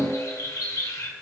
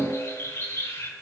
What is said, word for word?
(no speech)